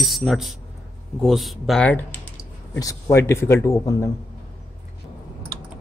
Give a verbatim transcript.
these nuts goes bad, it's quite difficult to open them.